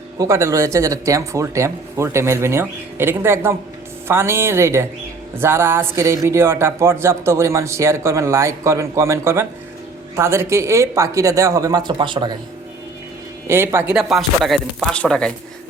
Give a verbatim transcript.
Cockatiel রয়েছে যেটা ট্যাম ফুল ট্যাম ফুল ট্যাম albino, এটা কিন্তু একদম ফানি রেটে। যারা আজকের এই ভিডিওটা পর্যাপ্ত পরিমাণ শেয়ার করবেন, লাইক করবেন, কমেন্ট করবেন, তাদেরকে এই পাখিটা দেওয়া হবে মাত্র পাঁচশো টাকায়। এই পাখিটা পাঁচশো টাকায় দিন, পাঁচশো টাকায়।